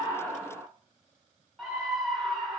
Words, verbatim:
(no speech)